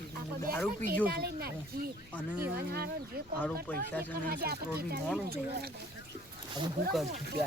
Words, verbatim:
દારૂ પીજો અને સારું પૈસા છે ને છોકરો બી મોડું છે હવે શું કરશું